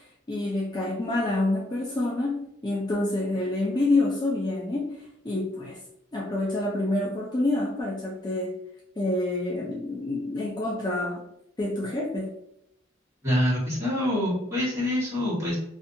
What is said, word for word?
y le cae mal a una persona y entonces el envidioso viene y pues aprovecha la primera oportunidad para echarte eh, en contra de tu jefe. Claro, quizá o puede ser eso, o pues